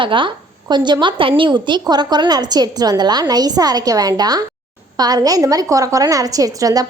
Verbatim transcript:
கொஞ்சமாக தண்ணி ஊற்றி குறை குறைன்னு அரைச்சி எடுத்துகிட்டு வந்துடலாம். நைஸாக அரைக்க வேண்டாம். பாருங்கள், இந்த மாதிரி குறை குறைன்னு அரைச்சி எடுத்துகிட்டு வந்தால்